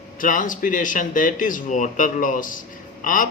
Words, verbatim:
transpiration, that is water loss. आप